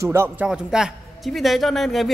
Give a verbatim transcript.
chủ động cho chúng ta. Chính vì thế cho nên cái việc